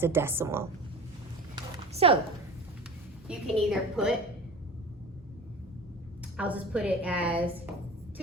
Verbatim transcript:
It's a decimal. So you can either put, I'll just put it as